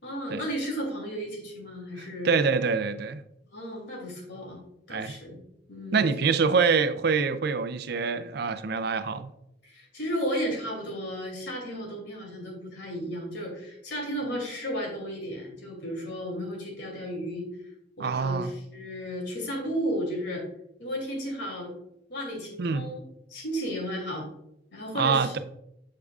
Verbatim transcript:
哦，那对，你是和朋友一起去吗？还是？对对对对对，哦，那不错，倒哎，是。那你嗯，平时会会会有一些啊什么样的爱好？其实我也差不多，夏天和冬天好像都不太一样。就夏天的话，室外多一点，就比如说我们会去钓钓鱼，或者啊？是去散步，就是因为天气好，万里晴嗯空，心情也会好。然后或者啊，是对。